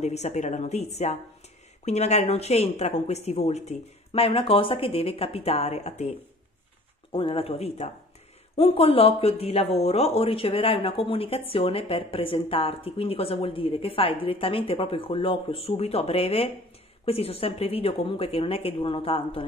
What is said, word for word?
devi sapere la notizia. Quindi magari non c'entra con questi volti, ma è una cosa che deve capitare a te o nella tua vita. Un colloquio di lavoro o riceverai una comunicazione per presentarti. Quindi cosa vuol dire? Che fai direttamente proprio il colloquio subito, a breve. Questi sono sempre video comunque che non è che durano tanto,